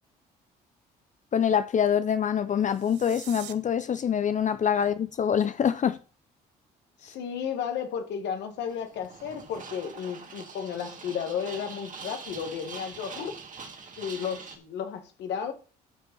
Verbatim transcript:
Con el aspirador de mano, pues me apunto eso, me apunto eso si me viene una plaga de bicho volador. Sí, vale, porque ya no sabía qué hacer, porque y, y con el aspirador era muy rápido, venía yo y los, los aspiraba.